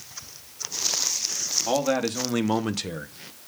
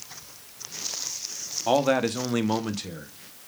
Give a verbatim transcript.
All that is only momentary.